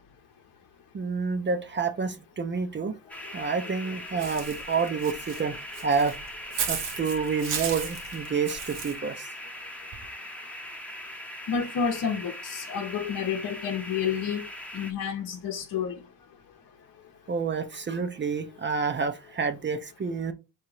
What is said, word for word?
Mm, that happens to me too. I think uh, with audiobooks you can have us to be more engaged to keep us. But for some books, a good narrator can really enhance the story. Oh, absolutely. I have had the experience.